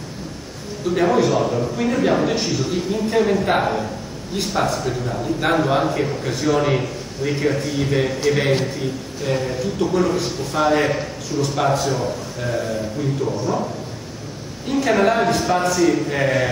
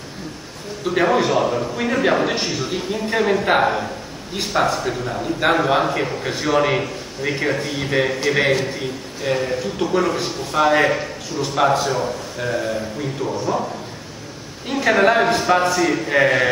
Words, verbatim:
dobbiamo risolverlo. Quindi abbiamo deciso di incrementare gli spazi pedonali, dando anche occasioni ricreative, eventi, eh, tutto quello che si può fare sullo spazio eh, qui intorno, incanalare gli spazi eh,